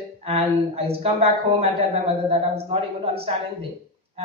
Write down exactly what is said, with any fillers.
and I used to come back home and tell my mother that I was not able to understand anything.